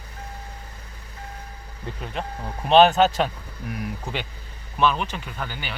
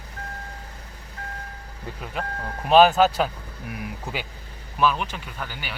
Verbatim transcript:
몇 킬로죠? 어, 구만 사천 구백 구만 오천 킬로 다 됐네요.